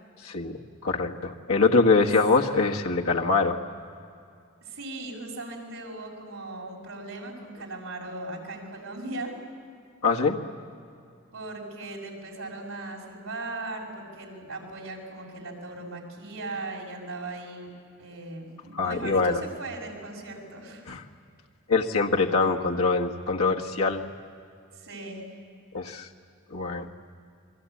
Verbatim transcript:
Sí, correcto. El otro que decías vos es el de Calamaro. Sí, justamente hubo como un problema con Calamaro acá en Colombia, ¿Ah, sí? porque le empezaron a silbar, porque él apoya como que la tauromaquia y andaba ahí, eh, Ay, y mejor dicho, bueno, se fue del concierto. él siempre tan controven- controversial. Sí, Es, bueno.